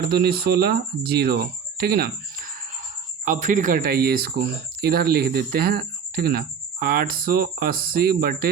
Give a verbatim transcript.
दूनी सोलह जीरो, ठीक है ना। अब फिर घटाइए इसको, इधर लिख देते हैं, ठीक है ना। आठ सौ अस्सी बटे